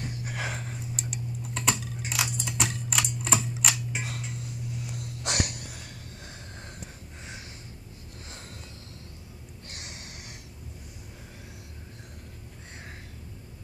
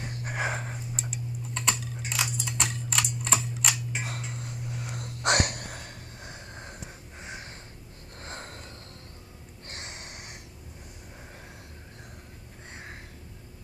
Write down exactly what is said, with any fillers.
(no speech)